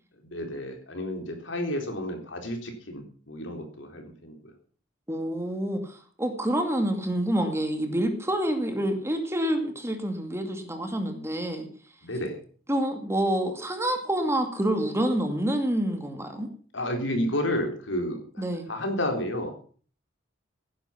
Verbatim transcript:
네네. 아니면 인제 타이에서 먹는 바질 치킨 뭐 이런 것도 하는 편이고요. 어. 어 그러면은 궁금한 게 이 밀프렙을 일 주일치를 좀 준비해 두신다고 하셨는데 네네. 좀 뭐 상하거나 그럴 우려는 없는 건가요? 아 이게 이거를 그 네. 다 한 다음에요.